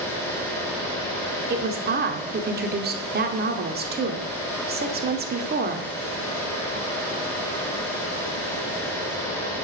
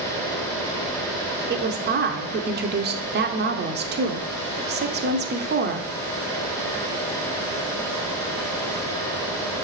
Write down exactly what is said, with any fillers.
It was I who introduced that novelist to it, six months before.